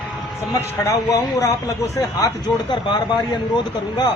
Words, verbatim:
समक्ष खड़ा हुआ हूं और आप लोगों से हाथ जोड़कर बार बार ये अनुरोध करूंगा